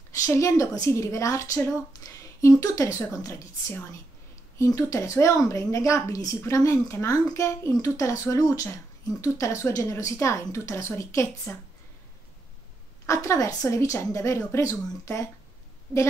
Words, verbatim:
scegliendo così di rivelarcelo in tutte le sue contraddizioni, in tutte le sue ombre innegabili sicuramente, ma anche in tutta la sua luce, in tutta la sua generosità, in tutta la sua ricchezza, attraverso le vicende vere o presunte della